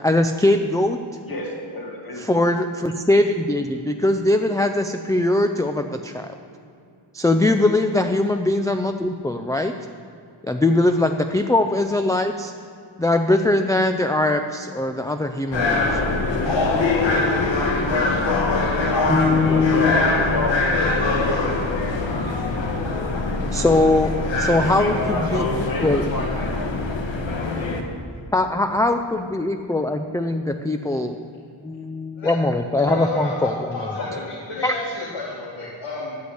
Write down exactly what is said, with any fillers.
as a scapegoat for for saving David because David has a superiority over the child. So do you believe that human beings are not equal, right? And do you believe like the people of Israelites, they are better than the Arabs or the other human beings? So, so how it could be equal? How, how it could be equal and killing the people? One moment, I have a phone call. One moment.